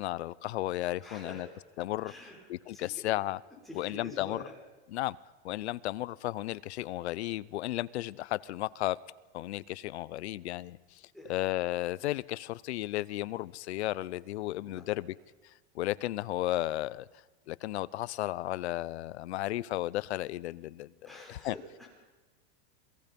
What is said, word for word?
على القهوة يعرفون أنها تستمر في تلك الساعة، وإن لم تمُر نعم، وإن لم تمُر فهنالك شيء غريب، وإن لم تجد أحد في المقهى فهنالك شيء غريب يعني. آآ ذلك الشرطي الذي يمُر بالسيارة الذي هو ابن دربك، ولكنه لكنه تحصل على معرفة ودخل إلى ال ال ال